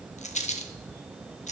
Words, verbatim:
(no speech)